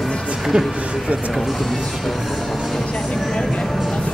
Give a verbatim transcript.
Jetzt kaputt.